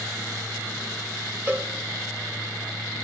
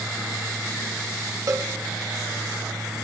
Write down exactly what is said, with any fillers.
(no speech)